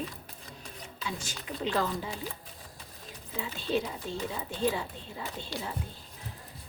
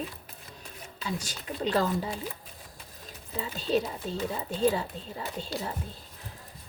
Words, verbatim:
అన్షేకబుల్గా ఉండాలి. రాధే రాధే రాధే రాధే రాధే రాధే.